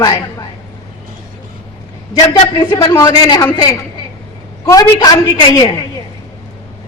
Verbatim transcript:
जब जब प्रिंसिपल महोदय ने हमसे कोई भी काम की कही है